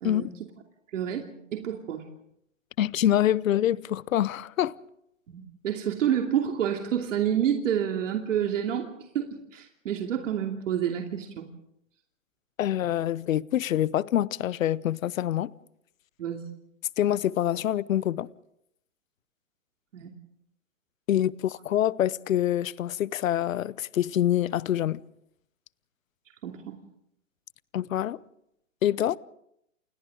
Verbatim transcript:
Mmh. Heu, qui t'a fait pleurer et pourquoi? Et qui m'a fait pleurer, pourquoi? Et surtout le pourquoi, je trouve ça limite, heu, un peu gênant, mais je dois quand même poser la question. Heu, beh, écoute, je vais pas te mentir, je vais répondre sincèrement. Vas-y. C'était ma séparation avec mon copain. Ouais. Et pourquoi? Parce que je pensais que ça que c'était fini à tout jamais. Je comprends. Voilà. Et toi?